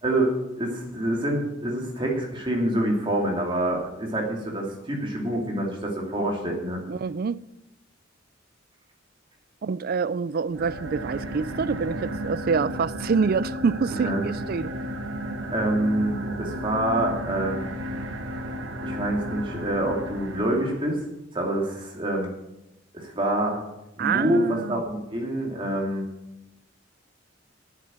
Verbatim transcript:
Also, es, es sind, es ist Text geschrieben, so wie Formeln, aber ist halt nicht so das typische Buch, wie man sich das so vorstellt, ne? Mhm. Und äh, um, um welchen Bereich geht's da? Da bin ich jetzt sehr fasziniert, muss ich Ähm, gestehen. ähm, das war, ähm, ich weiß nicht, äh, ob du gläubig bist, aber es, ähm, es war ein Buch, was Ah, darum ging, ähm,